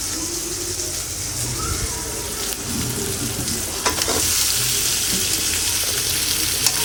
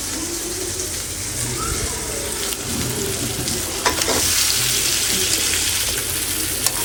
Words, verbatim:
(no speech)